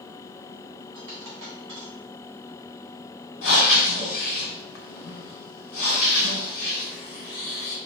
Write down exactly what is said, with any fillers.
(no speech)